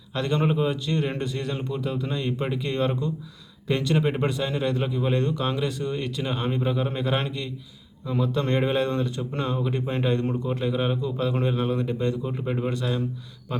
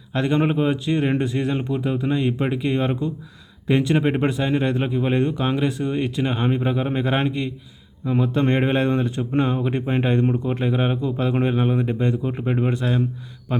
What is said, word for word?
అధికారంలోకి వచ్చి రెండు సీజన్లు పూర్తవుతున్నాయి. ఇప్పటికీ వరకు పెంచిన పెట్టుబడి సాయాన్ని రైతులకు ఇవ్వలేదు. కాంగ్రెస్ ఇచ్చిన హామీ ప్రకారం ఎకరానికి మొత్తం ఏడు వేల ఐదు వందల చొప్పున ఒకటి పాయింట్ ఐదు మూడు కోట్ల ఎకరాలకు పదకొండు వేల నాలుగు వందల డెబ్బై ఐదు కోట్లు పెట్టుబడి సాయం